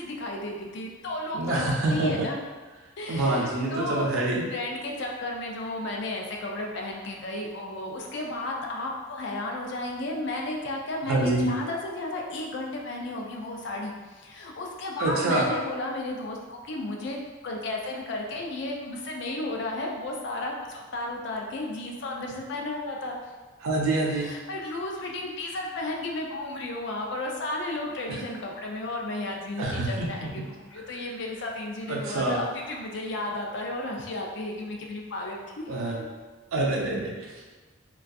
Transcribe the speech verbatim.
दिखाई देती थी, तो लोग तो सही है ना। हाँ जी, ये तो चलो तो है ही। ट्रेंड के चक्कर में जो मैंने ऐसे कपड़े पहन के गई, ओहो! उसके बाद आप हैरान हो जाएँगे, मैंने क्या-क्या हाँ मैंने जी। ज़्यादा से ज़्यादा एक घंटे पहनी होगी वो साड़ी। उसके बाद अच्छा, मैंने बोला मेरे दोस्त को कि मुझे क कैसे भी करके ये मुझसे नहीं हो रहा है, वो सारा कुछ उतार-उतार के जीन्स तो अंदर से पहना हुआ था। हाँ जी, हाँ जी। मैं लूज़ फिटिंग टी-शर्ट पहन के मैं घूम रही हूँ वहाँ पर और सारे लोग ट्रेडिशन कपड़े में और मैं यहाँ जीन्स टी-शर्ट पहन के घूम रही हूँ। तो ये मेरे साथ इंसिडेंट हुआ अच्छा। था, अभी भी मुझे याद आता है और हँसी आती है कि मैं कितनी पागल थी। अ, अरे रे रे!